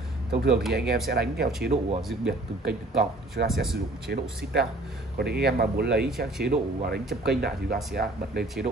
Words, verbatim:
Thông thường thì anh em sẽ đánh theo chế độ riêng biệt từng kênh từng còng, chúng ta sẽ sử dụng chế độ sit down. Còn những anh em mà muốn lấy các chế độ và đánh chập kênh lại thì chúng ta sẽ bật lên chế độ